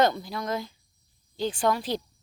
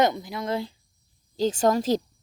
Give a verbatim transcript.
เริ่มพี่น้องเลยอีกสองถิด